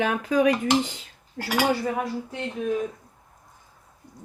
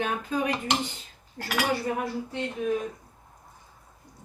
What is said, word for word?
un peu réduit. Moi, je vais rajouter de,